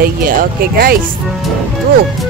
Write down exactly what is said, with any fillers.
Yeah, okay guys, tuh